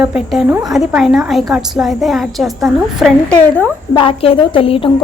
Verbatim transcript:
పెట్టాను, అది పైన ఐ కార్డ్స్లో అయితే యాడ్ చేస్తాను. ఫ్రంట్ ఏదో బ్యాక్ ఏదో తెలియటం